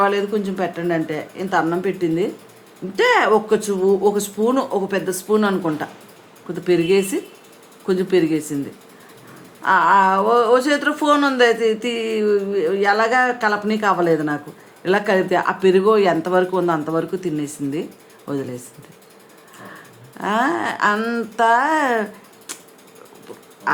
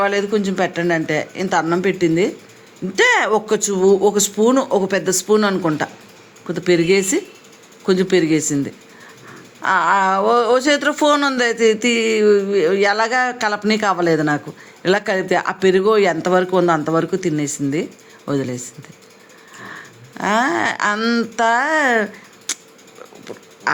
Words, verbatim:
బాగాలేదు కొంచెం పెట్టండి అంటే ఇంత అన్నం పెట్టింది. అంటే ఒక చువ్వు ఒక స్పూను ఒక పెద్ద స్పూన్ అనుకుంటా కొంచెం పెరిగేసి కొంచెం పెరిగేసింది. ఓ చేతిలో ఫోన్ ఉంది, ఎలాగా కలపనీ కావలేదు నాకు. ఇలా కలిపితే ఆ పెరుగు ఎంతవరకు ఉందో అంతవరకు తినేసింది, వదిలేసింది. అంతా